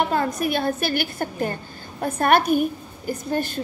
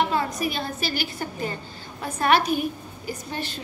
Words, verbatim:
आप आंसर यहाँ से लिख सकते हैं और साथ ही इसमें